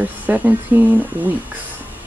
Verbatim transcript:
seventeen weeks.